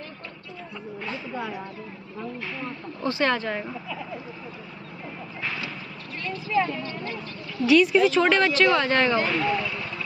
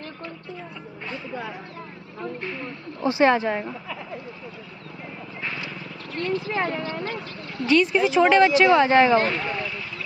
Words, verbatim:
उसे आ जाएगा, जीन्स भी आ जाएगा ना, जीन्स किसी छोटे बच्चे को आ जाएगा वो।